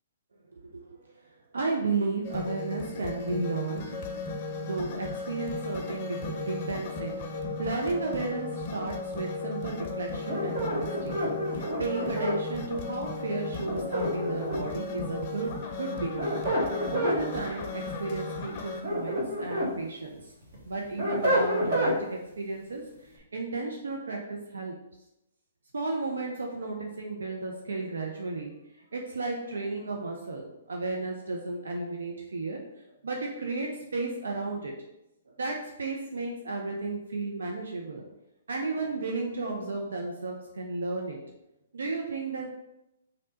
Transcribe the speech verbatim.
I believe awareness can be learned through experience or witnessing. Learning awareness starts with simple reflection and honesty. Paying attention to how fear shows up in the body is a good, good beginning. Over the time, experience becomes moments and patience. But even without dramatic experiences, intentional practice helps. Small moments of noticing build the skill gradually. It's like training a muscle. Awareness doesn't eliminate fear, but it creates space around it. That space makes everything feel manageable. Anyone willing to observe themselves can learn it. Do you think that